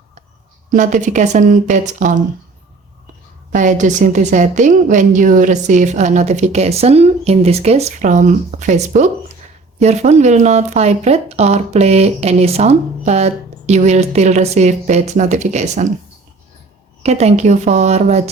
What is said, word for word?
notification page on. By adjusting the setting, when you receive a notification, in this case from Facebook, your phone will not vibrate or play any sound, but you will still receive page notification. Okay, thank you for watching.